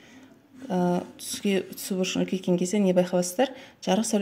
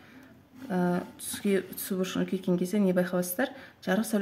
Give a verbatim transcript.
түске түсіп келген кезде не байқабасыздар, жарық